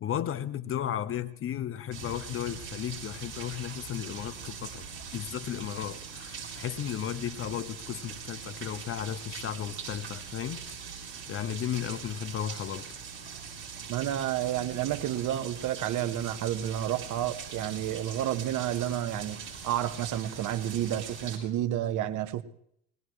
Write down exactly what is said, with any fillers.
وبرضه أحب الدول العربية كتير، أحب أروح دول الخليج، وأحب أروح هناك مثلا الإمارات وقطر، بالذات الإمارات. بحس إن الإمارات دي فيها برضه طقوس مختلفة كده، وفيها عادات في الشعب مختلفة، فاهم؟ يعني دي من الأماكن اللي بحب أروحها برضه. ما انا يعني الاماكن اللي انا قلت لك عليها اللي انا حابب ان انا اروحها، يعني الغرض منها اللي انا يعني اعرف مثلا مجتمعات جديده، اشوف ناس جديده، يعني اشوف